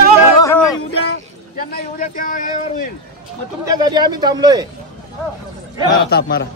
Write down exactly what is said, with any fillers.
येऊ द्या, त्यांना येऊ द्या, त्यावर होईल. मग तुमच्या घरी आम्ही थांबलोय. ताप मारा.